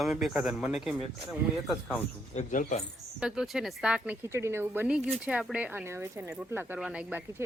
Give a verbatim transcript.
તમે બે ખાધા મને કેમ હું એક જ ખાઉં છું એક જલપાન તો છે ને શાક ને ખીચડી ને એવું બની ગયું છે આપણે અને હવે છે ને રોટલા કરવાના એક બાકી છે